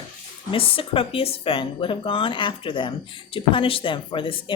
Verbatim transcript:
Miss Cecropia's friend would have gone after them to punish them for this